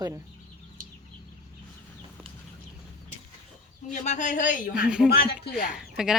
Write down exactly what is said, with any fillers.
เพิ่นมึงอย่ามาเฮ้ยๆอยู่หันบ่มาจักเทื่อเพิ่นก็